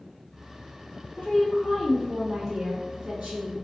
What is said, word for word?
"What are you crying for, my dear?" said she.